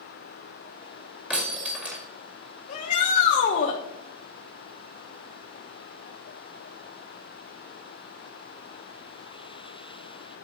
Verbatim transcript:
No!